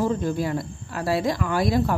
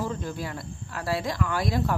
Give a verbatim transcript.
നൂറ് രൂപയാണ്. അതായത് ആയിരം